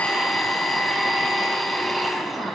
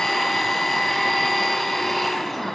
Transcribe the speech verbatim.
(no speech)